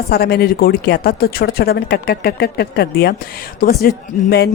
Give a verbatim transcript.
सारा मैंने रिकॉर्ड किया था। तो छोटा छोटा मैंने cut cut cut cut cut कर दिया। तो बस जो मैन